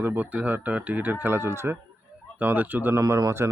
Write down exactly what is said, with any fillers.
আমাদের বত্রিশ হাজার টাকা টিকিটের খেলা চলছে। তো আমাদের চোদ্দো নম্বর মাচানে